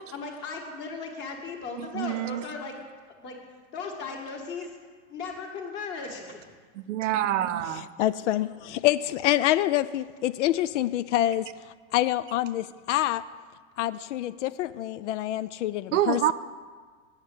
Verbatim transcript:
I'm like, I literally can't be both of those. Those are like, like those diagnoses never converge. Yeah. That's funny. It's, and I don't know if you, it's interesting because I know on this app, I'm treated differently than I am treated in Ooh, person.